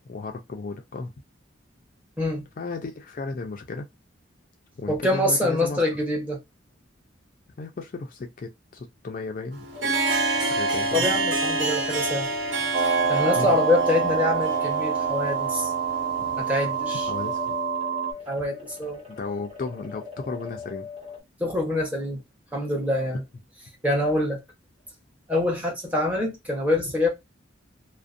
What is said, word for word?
وهركب لك قناة. امم فعادي في عادي المشكلة. وانت وبكام جايب لك اصلا جهاز الماستر ماستر الجديد ده؟ هيخش له في سكة ستمية باين، حاجة زي طب يا كده. عم الحمد لله حاجه سهله. احنا اصلا العربيه بتاعتنا دي عملت كميه حوادث ما تعدش. حوادث. حوادث اه. ده وبتخرج ده بتخرج منها سليم. تخرج منها سليم الحمد لله يعني. يعني اقول لك، اول حادثه اتعملت كان ابويا لسه جايب